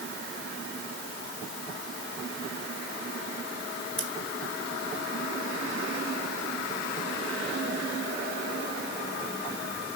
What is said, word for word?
(no speech)